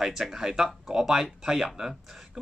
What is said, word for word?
係淨係得嗰批批人咧？